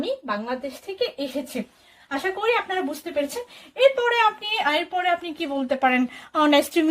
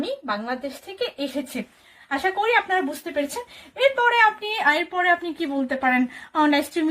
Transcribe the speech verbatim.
আমি বাংলাদেশ থেকে এসেছি। আশা করি আপনারা বুঝতে পেরেছেন। এরপরে আপনি এরপরে আপনি কি বলতে পারেন, নাইস টু